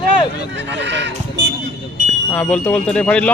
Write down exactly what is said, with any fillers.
বলতে বলতে রেফারি